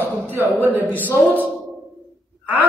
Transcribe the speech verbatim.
تمطيعه ولا بصوت